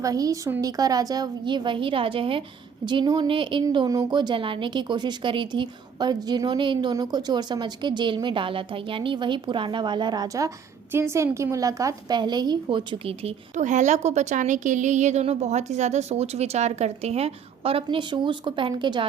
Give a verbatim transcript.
वही सुंडी का राजा, ये वही राजा है जिन्होंने इन दोनों को जलाने की कोशिश करी थी और जिन्होंने इन दोनों को चोर समझ के जेल में डाला था, यानी वही पुराना वाला राजा जिनसे इनकी मुलाकात पहले ही हो चुकी थी। तो हेला को बचाने के लिए ये दोनों बहुत ही ज़्यादा सोच विचार करते हैं और अपने शूज़ को पहन के जा